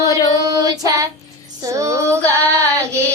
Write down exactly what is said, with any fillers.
रोज सुगा